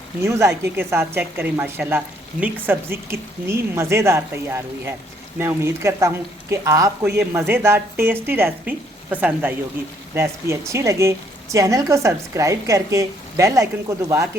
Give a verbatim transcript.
News आई के के साथ चेक करें। माशाल्लाह मिक्स सब्ज़ी कितनी मज़ेदार तैयार हुई है। मैं उम्मीद करता हूँ कि आपको ये मज़ेदार टेस्टी रेसिपी पसंद आई होगी। रेसिपी अच्छी लगे चैनल को सब्सक्राइब करके बेल आइकन को दबा के